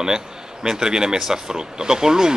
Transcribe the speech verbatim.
mentre viene messa a frutto. Dopo un lungo